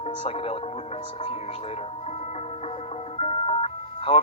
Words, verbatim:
psychedelic movements a few years later.